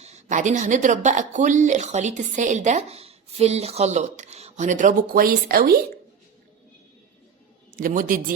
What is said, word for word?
بعدين هنضرب بقى كل الخليط السائل ده في الخلاط وهنضربه كويس قوي لمدة دقيقة.